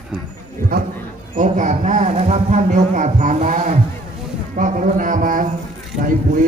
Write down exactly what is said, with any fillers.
ครับโอกาสหน้านะครับท่านมีโอกาสผ่านมาก็กรุณามาใส่ปุ๋ย